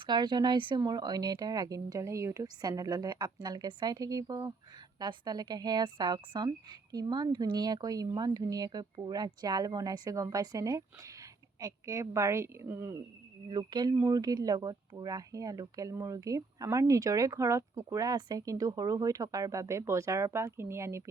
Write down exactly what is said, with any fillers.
নমস্কাৰ জনাইছোঁ মোৰ অন্য এটা ৰাগিনীতলী ইউটিউব চেনেললৈ। আপোনালোকে চাই থাকিব লাষ্টলৈকে। সেয়া চাওকচোন কিমান ধুনীয়াকৈ ইমান ধুনীয়াকৈ পূৰা জাল বনাইছে, গম পাইছেনে? একেবাৰে লোকেল মুৰ্গীৰ লগত পূৰা সেয়া লোকেল মুৰ্গী। আমাৰ নিজৰে ঘৰত কুকুৰা আছে, কিন্তু সৰু হৈ থকাৰ বাবে বজাৰৰ পৰা কিনি আনি